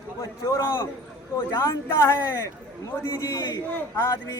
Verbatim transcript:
वो चोरों को जानता है मोदी जी, आदमी